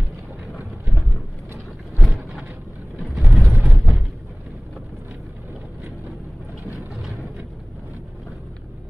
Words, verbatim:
(no speech)